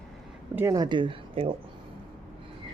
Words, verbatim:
Dia ada, tengok.